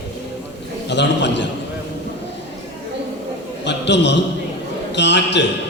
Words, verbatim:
അതാണ് പഞ്ച. മറ്റൊന്ന് കാറ്റ്.